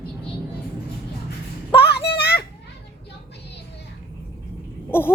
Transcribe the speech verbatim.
โป๊ะเนี่ยนะโอ้โห